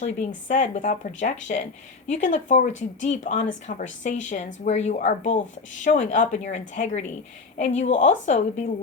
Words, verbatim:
being said without projection. You can look forward to deep, honest conversations where you are both showing up in your integrity, and you will also be